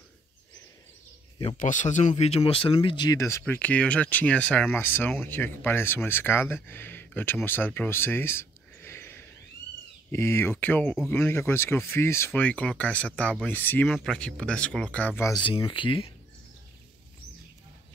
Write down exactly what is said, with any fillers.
Eu posso fazer um vídeo mostrando medidas, porque eu já tinha essa armação aqui, ó, que parece uma escada. Eu tinha mostrado pra vocês. E o que eu, a única coisa que eu fiz foi colocar essa tábua em cima para que pudesse colocar vasinho aqui.